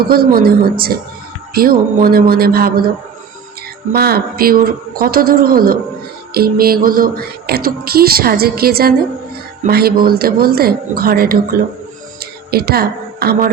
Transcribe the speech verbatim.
পাগল মনে হচ্ছে। পিউ মনে মনে ভাবলো। মা, পিউর কত দূর হলো? এই মেয়েগুলো এত কি সাজে কে জানে। মাহি বলতে বলতে ঘরে ঢুকলো। এটা আমার